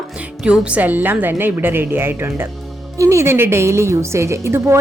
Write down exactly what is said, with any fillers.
Tubes എല്ലാം തന്നെ ഇവിടെ റെഡി ആയിട്ടുണ്ട്. ഇനി ഇതിൻ്റെ ഡെയിലി യൂസേജ് ഇതുപോലെ